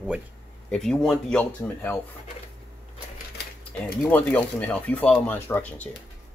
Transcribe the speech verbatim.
Which, if you want the ultimate health, and you want the ultimate health, you follow my instructions here.